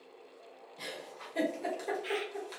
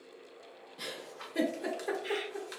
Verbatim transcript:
(no speech)